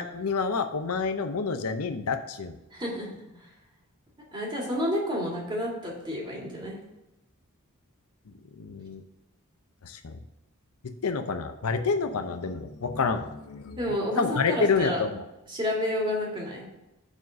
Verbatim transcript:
庭はお前のものじゃねえんだっちゅう。あ、じゃあその猫も亡くなったって言えばいいんじゃない？確かに。言ってんのかな、バレてんのかな、でも分からん。でも多分バレてるんやと思う。調べようがなくない？